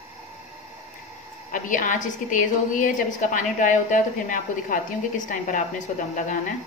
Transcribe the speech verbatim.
अब ये आंच इसकी तेज़ हो गई है। जब इसका पानी ड्राई होता है तो फिर मैं आपको दिखाती हूँ कि किस टाइम पर आपने इसको दम लगाना है।